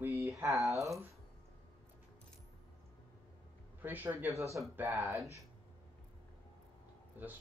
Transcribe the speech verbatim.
we have, pretty sure it gives us a badge. Is this